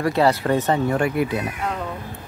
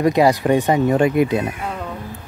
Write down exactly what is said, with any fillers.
Cash prize അഞ്ഞൂറ് രൂപ കിട്ടിയാണ്.